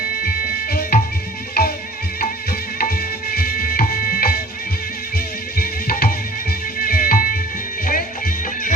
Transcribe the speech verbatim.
(no speech)